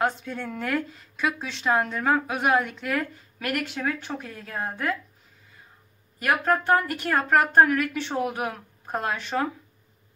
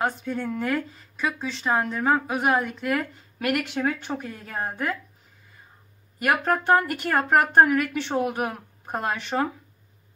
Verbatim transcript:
aspirinli kök güçlendirmem özellikle Menekşe'me çok iyi geldi. Yapraktan iki yapraktan üretmiş olduğum kalanşom.